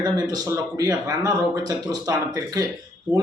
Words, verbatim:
என்று சொல்லக்கூடிய ரணரோக சத்துருஸ்தானத்திற்கு